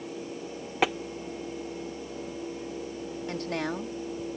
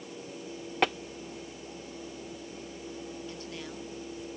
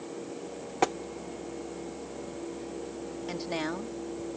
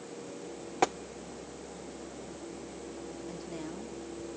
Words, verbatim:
And now,